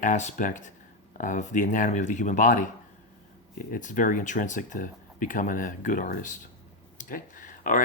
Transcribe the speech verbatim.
aspect of the anatomy of the human body. It's very intrinsic to becoming a good artist. Okay.